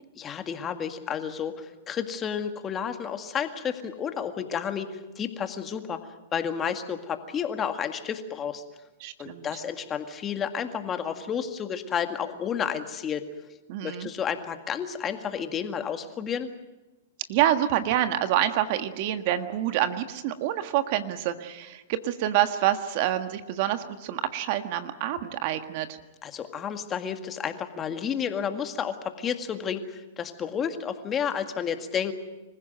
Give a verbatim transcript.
Ja, die habe ich. Also so Kritzeln, Collagen aus Zeitschriften oder Origami, die passen super, weil du meist nur Papier oder auch einen Stift brauchst. Und das Stimmt. entspannt viele, einfach mal drauf loszugestalten, auch ohne ein Ziel. Mhm. Möchtest du ein paar ganz einfache Ideen mal ausprobieren? Ja, super gerne. Also einfache Ideen wären gut, am liebsten ohne Vorkenntnisse. Gibt es denn was, was ähm, sich besonders gut zum Abschalten am Abend eignet? Also abends, da hilft es einfach mal Linien oder Muster auf Papier zu bringen. Das beruhigt oft mehr, als man jetzt denkt.